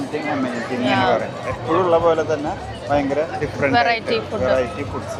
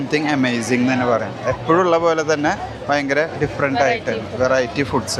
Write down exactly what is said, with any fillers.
Something amazing എന്ന് പറയും. എപ്പോഴുള്ള പോലെ തന്നെ ഭയങ്കര ഡിഫറെൻ്റ് ആയിട്ട് വെറൈറ്റി ഫുഡ്സ്.